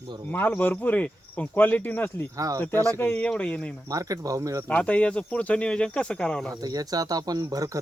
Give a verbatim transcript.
माल भरपूर आहे पण क्वालिटी नसली तर त्याला काही एवढं हे नाही ना, मार्केट भाव मिळत नाही. आता याचं पुढचं नियोजन कसं करावं लागतं? याचं आता आपण भर खत